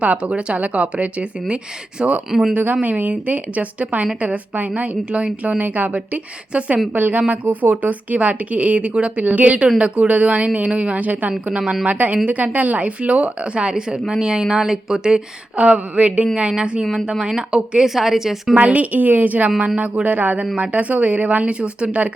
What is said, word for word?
పాప కూడా చాలా కోఆపరేట్ చేసింది. సో ముందుగా మేమైతే జస్ట్ పైన టెర్రస్ పైన ఇంట్లో ఇంట్లోనే కాబట్టి సో సింపుల్గా మాకు ఫొటోస్కి వాటికి ఏది కూడా పిల్లలు గిల్ట్ ఉండకూడదు అని నేను వివాంశ అయితే అనుకున్నాం అనమాట. ఎందుకంటే లైఫ్లో శారీ సెరమనీ అయినా లేకపోతే వెడ్డింగ్ అయినా సీమంతం అయినా ఒకేసారి చేసుకుని మళ్ళీ ఈ ఏజ్ రమ్మన్నా కూడా రాదనమాట. సో వేరే వాళ్ళని చూస్తుంటారు